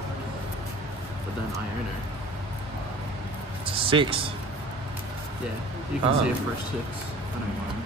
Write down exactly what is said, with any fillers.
But then I own her. It's a six. Yeah, you can oh. see a fresh six. I don't mind.